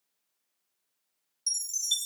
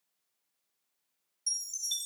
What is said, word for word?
(no speech)